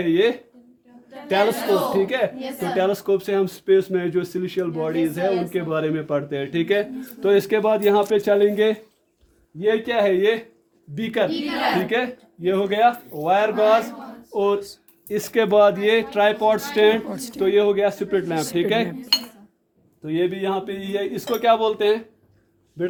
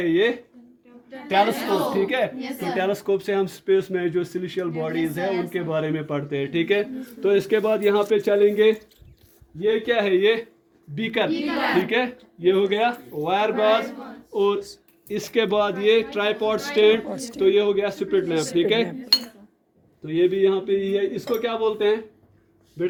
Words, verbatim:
ये टेलीस्कोप, ठीक है। तो टेलीस्कोप से हम स्पेस में जो सिलेस्टियल बॉडीज है उनके बारे में पढ़ते हैं, ठीक है। तो इसके बाद यहाँ पे चलेंगे, ये क्या है, ये बीकर, ठीक है, ये हो गया वायर गॉज। और इसके बाद ये ट्राइपॉड स्टैंड, तो ये हो गया स्पिरिट लैंप, ठीक है। तो ये भी यहाँ पे ही है, इसको क्या बोलते हैं?